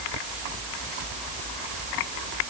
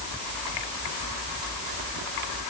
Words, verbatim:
(no speech)